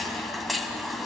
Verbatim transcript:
(no speech)